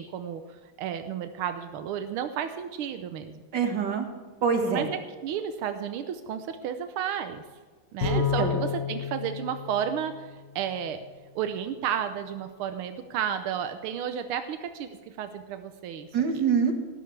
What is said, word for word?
como, eh, no mercado de valores, não faz sentido mesmo. Aham, pois Mas é. aqui nos Estados Unidos com certeza faz, né, só que Então. você tem que fazer de uma forma, eh, orientada, de uma forma educada. Tem hoje até aplicativos que fazem pra você isso aqui. Uhum.